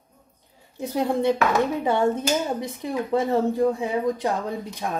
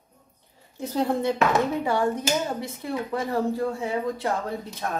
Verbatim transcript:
इसमें हमने पानी भी डाल दिया है। अब इसके ऊपर हम जो है वो चावल बिछा